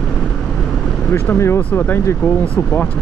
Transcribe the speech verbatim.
Luiz também ouço, até indicou um suporte